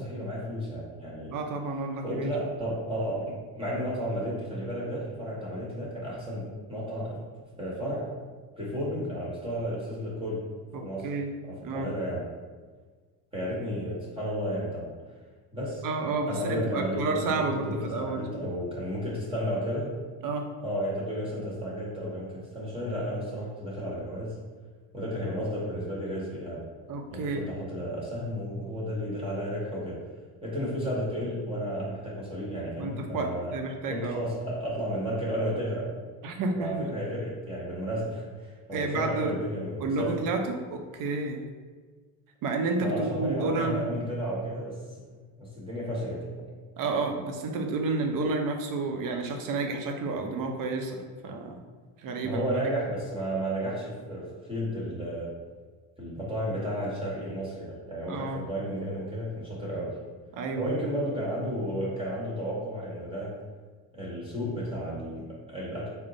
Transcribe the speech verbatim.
صحيح معايا فلوس يعني يعني اه طبعا الله فقلت كبير. لا طب اه مع ان مطعم ماليتي خلي بالك ده الفرع بتاع ماليتي ده كان احسن مطعم في فرع ريفورمينج على مستوى السيزلر كله في مصر اوكي. او في اه القاهره يعني. فيعني سبحان الله يعني طبعا. بس اه اه بس انا هي بقول لك بتبقى يعني القرار ايه صعب انت برضه في ليه الاول. استعجلت او كان ممكن تستنى او كده. اه اه يعني انت بتقول لي مثلا انت استعجلت او كان ممكن تستنى شويه. لا انا الصراحه كنت داخل على جواز وده كان هيبقى مصدر بالنسبه لي رزق يعني. المفروض اوكي. احط اسهم وهو ده اللي يدل على ربح وكده. لقيت ان فلوسي قاعده تقل وانا محتاج مصاريف يعني فاهم. وانت في وقت انا محتاج قلت اه. خلاص اطلع من المركب قبل ما تغرق. وعلى فكره هي غرقت يعني بالمناسبه. هو ايه بعد صرف الدنيا كلكم صرف. طلعتوا اوكي، مع ان انت اه بتقول عشان يعني واحد من الاونر. الامين طلع وكده بس. بس الدنيا فشلت يعني. اه اه بس انت بتقول ان الاونر نفسه يعني شخص ناجح شكله او دماغه كويسه، فغريبه هو الموضوع. نجح بس ما, ما نجحش في في فيلد ال- المطاعم بتاع الشرقي المصري ده يعني. هو كان في اه الدايننج ان وكده كان شاطر قوي. هو ايوه. يمكن برضه كان عنده كان عنده توقع ان ده السوق بتاع ال- الاكل